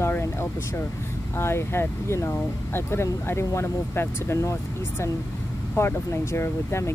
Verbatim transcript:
in Elbisher, I had, you know, I couldn't, I didn't want to move back to the northeastern part of Nigeria with them again.